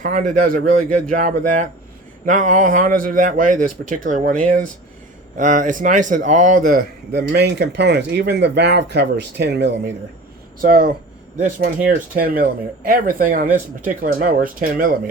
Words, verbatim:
Honda does a really good job of that. Not all Hondas are that way. This particular one is. Uh, it's nice that all the, the main components, even the valve cover is ten millimeter. So this one here is ten millimeter. Everything on this particular mower is ten millimeter.